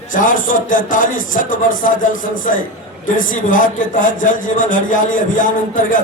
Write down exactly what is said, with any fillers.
चार सौ तैतालीस शत वर्षा जल संचय कृषि विभाग के तहत जल जीवन हरियाली अभियान अंतर्गत